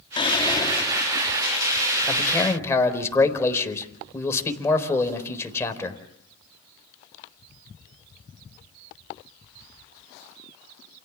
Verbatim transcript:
Of the carrying power of these great glaciers, we will speak more fully in a future chapter.